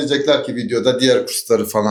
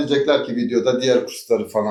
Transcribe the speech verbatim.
Diyecekler ki videoda diğer kursları falan